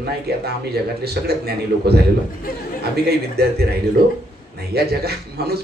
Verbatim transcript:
नाही की आता आम्ही जगातले सगळ्यात ज्ञानी लोक झालेलो, आम्ही काही विद्यार्थी राहिलेलो नाही. या जगात माणूस